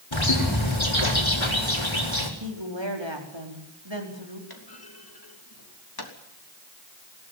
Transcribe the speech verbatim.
He glared at them, then threw